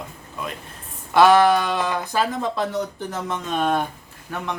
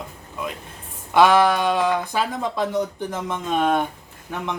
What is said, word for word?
Okay. Ah, uh, sana mapanood to ng mga ng mga